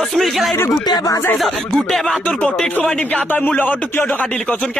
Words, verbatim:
रश्मि केलाई गुटे बाजाइछ गुटे बा तोर कोटिट को मानिम के आतय मु लगत किय ढका दिली कछुन